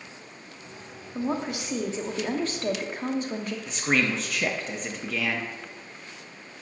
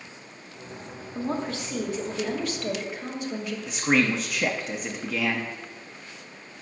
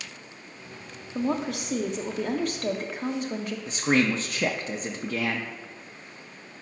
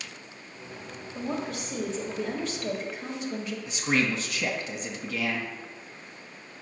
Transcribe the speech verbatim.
From what proceeds, it will be understood that Combs rendered... The screen was checked as it began.